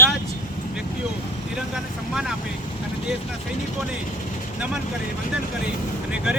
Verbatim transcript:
બધા જ વ્યક્તિઓ તિરંગાને સન્માન આપે અને દેશના સૈનિકોને નમન કરે, વંદન કરે અને ઘરે